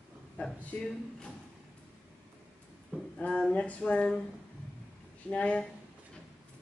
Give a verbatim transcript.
Up two. Um, next one, Shania.